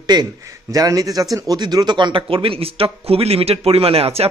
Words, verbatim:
Ten যারা নিতে চাচ্ছেন অতি দ্রুত কন্ট্যাক্ট করবেন, স্টক খুবই লিমিটেড পরিমাণে আছে।